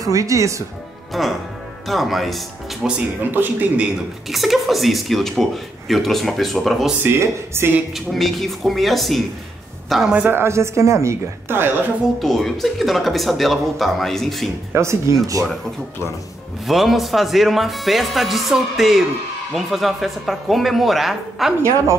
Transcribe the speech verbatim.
fruir disso. Ah, tá, mas, tipo assim, eu não tô te entendendo. O que, que você quer fazer, Esquilo? Tipo, eu trouxe uma pessoa pra você, você, tipo, meio que ficou meio assim. Tá, não, mas você... a Jéssica é minha amiga. Tá, ela já voltou. Eu não sei o que deu na cabeça dela voltar, mas enfim. É o seguinte. Agora, qual que é o plano? Vamos fazer uma festa de solteiro. Vamos fazer uma festa pra comemorar a minha nova